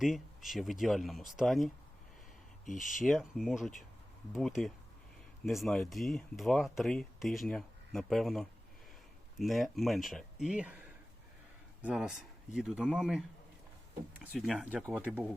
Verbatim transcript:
ще в ідеальному стані. І ще можуть бути, не знаю, два-три тижні, напевно, не менше. І зараз їду до мами. Сьогодні, дякувати Богу,